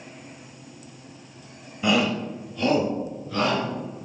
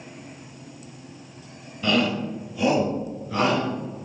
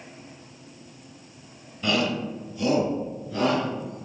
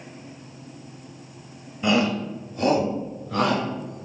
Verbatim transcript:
(no speech)